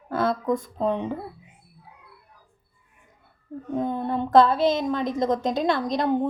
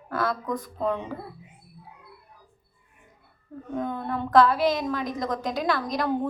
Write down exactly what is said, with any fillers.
ಹಾಕಿಸ್ಕೊಂಡು ನಮ್ಮ ಕಾವ್ಯ ಏನು ಮಾಡಿದ್ಲು ಗೊತ್ತೇನ್ರಿ, ನಮಗಿನ